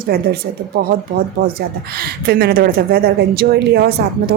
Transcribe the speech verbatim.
Weather से, तो बहुत बहुत बहुत ज़्यादा। फिर मैंने थोड़ा सा वेदर का एंजॉय लिया और साथ में